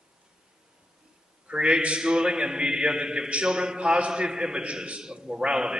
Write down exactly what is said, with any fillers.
Create schooling and media that give children positive images of morality